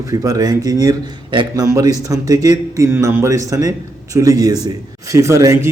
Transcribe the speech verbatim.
FIFA র্যাঙ্কিংয়ের এক নম্বর স্থান থেকে তিন নম্বর স্থানে চলে গিয়েছে। FIFA ranking